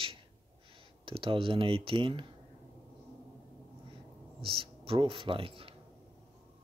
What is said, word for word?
twenty eighteen is proof like